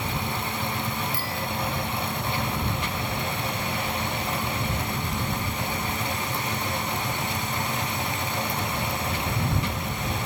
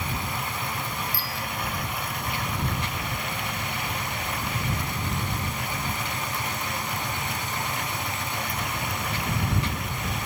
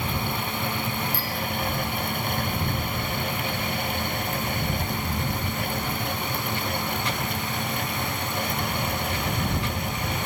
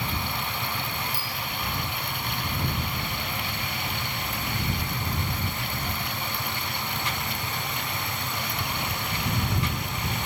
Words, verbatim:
(no speech)